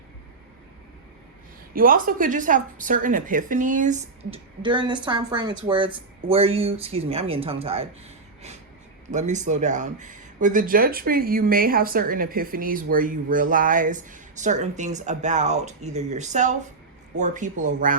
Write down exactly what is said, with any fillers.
You also could just have certain epiphanies d- during this time frame. It's where it's where you, excuse me, I'm getting tongue-tied. Let me slow down. With the Judgment, you may have certain epiphanies where you realize certain things about either yourself or people around